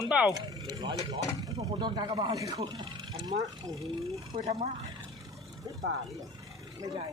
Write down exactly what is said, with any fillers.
เปล่าร้อยเรียบร้อยผมโดนการกระบาลเลยคุณธรรมะโอ้โหคือธรรมะไม่ป่าหรือไม่ใช่